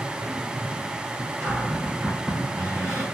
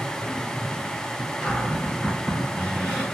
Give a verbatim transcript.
(no speech)